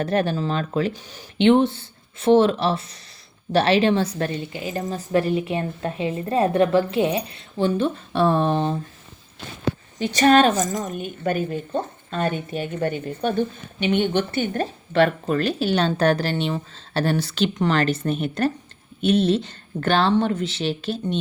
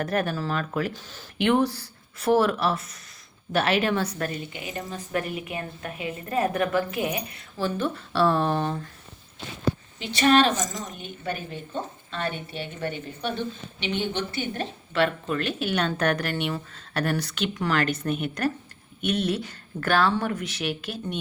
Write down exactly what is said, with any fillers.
ಆದರೆ ಅದನ್ನು ಮಾಡ್ಕೊಳ್ಳಿ. ಯೂಸ್ ಫೋರ್ ಆಫ್ ದ ಐಡಮಸ್ ಬರೀಲಿಕ್ಕೆ. ಐಡಮಸ್ ಬರೀಲಿಕ್ಕೆ ಅಂತ ಹೇಳಿದರೆ ಅದರ ಬಗ್ಗೆ ಒಂದು ವಿಚಾರವನ್ನು ಅಲ್ಲಿ ಬರಿಬೇಕು, ಆ ರೀತಿಯಾಗಿ ಬರಿಬೇಕು. ಅದು ನಿಮಗೆ ಗೊತ್ತಿದ್ದರೆ ಬರ್ಕೊಳ್ಳಿ, ಇಲ್ಲ ಅಂತಾದರೆ ನೀವು ಅದನ್ನು ಸ್ಕಿಪ್ ಮಾಡಿ ಸ್ನೇಹಿತರೆ. ಇಲ್ಲಿ ಗ್ರಾಮರ್ ವಿಷಯಕ್ಕೆ